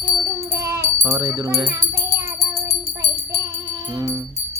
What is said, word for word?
Power ஏற்றிடுங்க. ம்